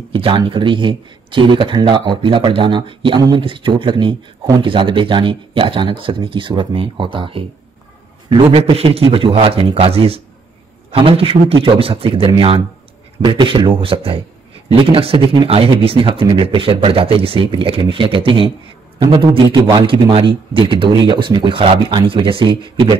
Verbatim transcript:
कि जान निकल रही है, चेहरे का ठंडा और पीला पड़ जाना ये अमूमन किसी चोट लगने, खून के ज्यादा बह जाने या अचानक सदमे की सूरत में होता है। लो ब्लड प्रेशर की वजूहात यानी काजेज। हमल के शुरू के चौबीस हफ्ते के दरमियान ब्लड प्रेशर लो हो सकता है, लेकिन अक्सर देखने में आया है बीसवें हफ्ते में ब्लड प्रेशर बढ़ जाता है, जिसे प्री एक्लेमिशिया कहते हैं। नंबर दो, दिल के वाल की बीमारी, दिल के दौरे या उसमें कोई खराबी आने की वजह से भी ब्लड